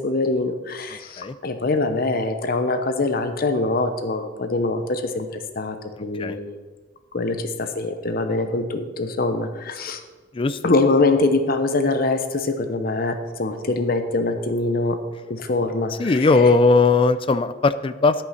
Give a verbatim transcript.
Poverino. Okay. E poi vabbè, tra una cosa e l'altra il nuoto, un po' di nuoto c'è sempre stato, Okay. quindi quello ci sta sempre, va bene con tutto, somma. Giusto. Nei momenti di pausa del resto, secondo me, insomma, ti rimette un attimino in forma. Sì, io insomma, a parte il bas